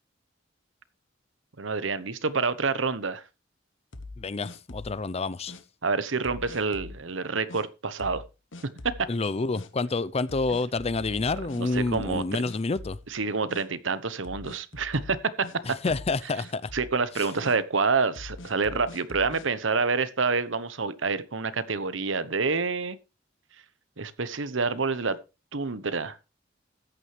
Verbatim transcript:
Bueno, Adrián, ¿listo para otra ronda? Venga, otra ronda, vamos. A ver si rompes el, el récord pasado. Lo dudo. ¿Cuánto, cuánto tardé en adivinar? No sé, como... menos de un minuto. Sí, como treinta y tantos segundos. Sí, con las preguntas adecuadas sale rápido. Pero déjame pensar, a ver, esta vez vamos a ir con una categoría de especies de árboles de la tundra.